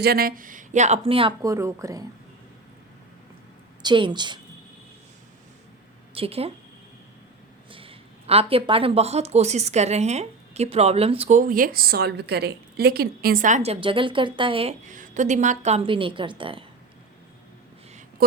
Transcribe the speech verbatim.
जन है या अपने आप को रोक रहे हैं। चेंज, ठीक है। आपके पार्टनर बहुत कोशिश कर रहे हैं कि प्रॉब्लम्स को ये सॉल्व करें, लेकिन इंसान जब जगल करता है तो दिमाग काम भी नहीं करता है।